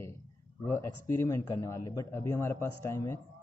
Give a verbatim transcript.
वह एक्सपेरिमेंट करने वाले, बट अभी हमारे पास टाइम है